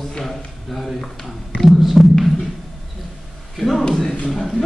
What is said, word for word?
dare ancora significato. Che non lo sento.